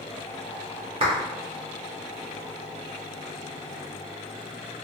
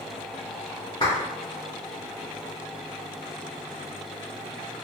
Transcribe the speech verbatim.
(no speech)